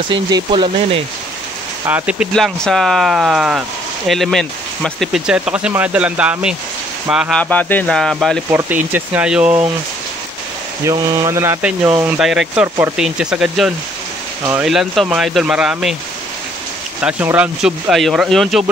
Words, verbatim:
Kasi yung J-Pole ano yun eh, uh, tipid lang sa element. Mas tipid siya. Ito kasi mga idol, ang dami. Mahaba din, uh, bali forty inches nga yung yung ano natin, yung director, forty inches agad yun. Oh, ilan to mga idol? Marami. Tapos yung round tube, ay yung, yung tube